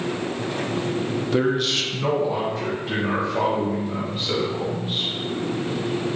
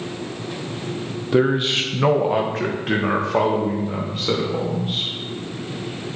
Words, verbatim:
There is no object in our following them, said Holmes.